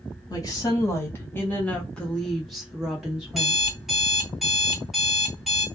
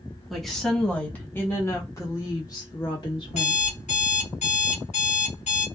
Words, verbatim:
Like sunlight, in and out the leaves the robins went.